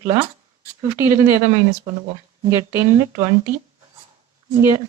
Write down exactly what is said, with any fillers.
ஃபிஃப்டிலேருந்து எதை மைனஸ் பண்ணுவோம்? இங்கே டென்னு டுவெண்ட்டி, இங்கே